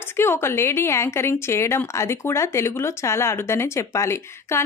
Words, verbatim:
కి ఒక lady anchoring చేయడం అది కూడా తెలుగులో చాలా అరుదనే చెప్పాలి. కానీ